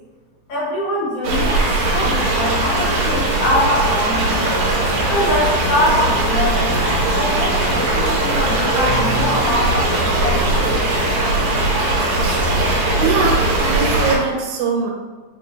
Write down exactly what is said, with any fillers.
Everyone journeys is so different and experiences are abundant. So let's start with learning. What makes you feel understand more about your experience? Yeah, thank you so much so much.